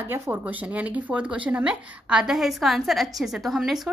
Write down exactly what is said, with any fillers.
आ गया four question, यानी कि फोर्थ क्वेश्चन हमें आता है इसका आंसर अच्छे से। तो हमने इसको